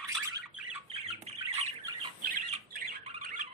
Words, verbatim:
(no speech)